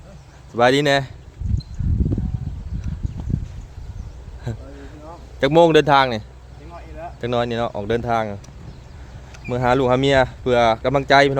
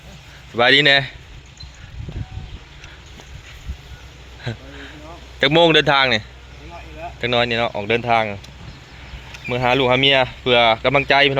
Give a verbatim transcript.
สบายดีแน่จักโมงเดินทางเนี่ยจักน้อยนี่เนาะออกเดินทางเมื่อหาลูกหาเมียเพื่อกำลังใจ